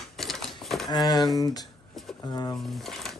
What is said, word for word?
and um,